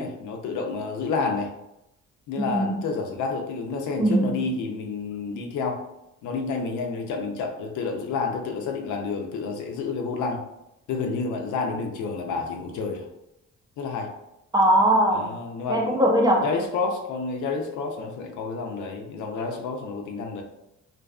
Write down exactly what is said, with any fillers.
nó tự động uh, giữ làn này, nên là ừ. giả sử ga tự ứng là xe ừ. trước nó đi thì mình đi theo, nó đi nhanh mình nhanh, nó đi chậm mình chậm, tự động giữ làn, tự động xác định làn đường, tự động sẽ giữ cái vô lăng. Tức gần như mà ra đến đường trường là bà chỉ ngồi chơi thôi, rất là hay. À, à, nhưng mà cũng được đấy nhỉ. Yaris Cross, còn Yaris Cross nó sẽ có cái dòng đấy, cái dòng Yaris Cross nó có tính năng đấy.